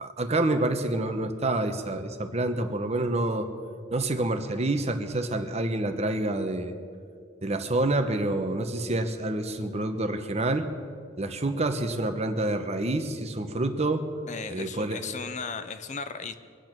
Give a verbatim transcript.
A- Acá me parece que no, no está esa, esa planta, por lo menos no, no se comercializa, quizás al- alguien la traiga de, de la zona, pero no sé si es, algo- es un producto regional. La yuca, si es una planta de raíz, si es un fruto, Eh, eh, es, un- podría- es una, es una raíz.